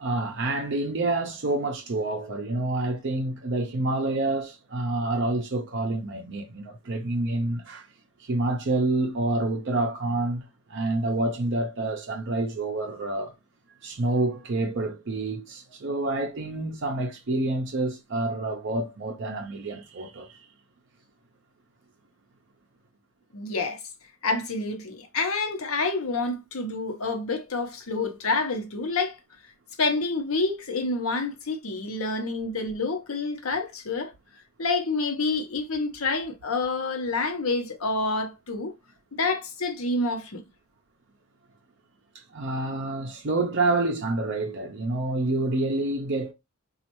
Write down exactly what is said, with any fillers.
Uh, and India has so much to offer. You know, I think the Himalayas uh, are also calling my name. You know, trekking in Himachal or Uttarakhand and uh, watching that uh, sunrise over uh, snow-capped peaks. So I think some experiences are uh, worth more than a million photos. Yes, absolutely. And I want to do a bit of slow travel too, like spending weeks in one city learning the local culture, like maybe even trying a language or two. That's the dream of me. Uh, slow travel is underrated. You know, you really get